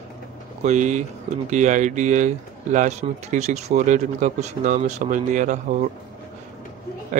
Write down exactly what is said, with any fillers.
कोई उनकी आईडी है लास्ट में थ्री सिक्स फोर एट, इनका कुछ नाम है समझ नहीं आ रहा।